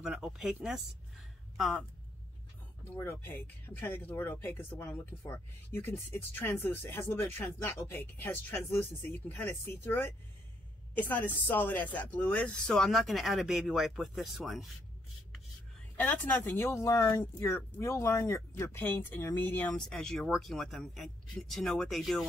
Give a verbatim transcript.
an opaqueness. Uh, the word opaque. I'm trying to think of the word opaque is the one I'm looking for. You can, it's translucent. It has a little bit of trans, not opaque. It has translucency. You can kind of see through it. It's not as solid as that blue is, so I'm not going to add a baby wipe with this one. And that's another thing. You'll learn your, you'll learn your, your paints and your mediums as you're working with them, and to know what they do.